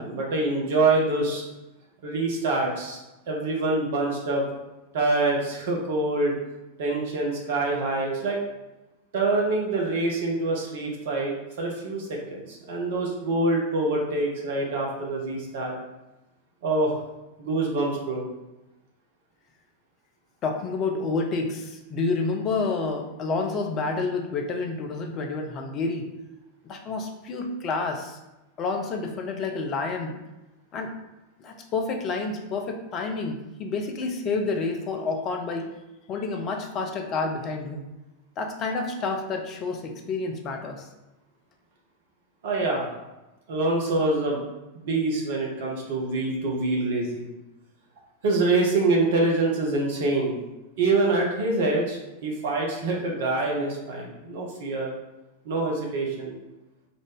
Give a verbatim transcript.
but I enjoy those restarts. Everyone bunched up, tired, cold, tension sky high. It's like turning the race into a street fight for a few seconds. And those bold overtakes right after the restart. Oh, goosebumps, bro. Talking about overtakes, do you remember Alonso's battle with Vettel in twenty twenty-one Hungary? That was pure class. Alonso defended like a lion, and that's perfect lines, perfect timing. He basically saved the race for Ocon by holding a much faster car behind him. That's kind of stuff that shows experience matters. Oh, yeah. Alonso is a beast when it comes to wheel to wheel racing. His racing intelligence is insane. Even at his age, he fights like a guy in his prime. No fear, no hesitation.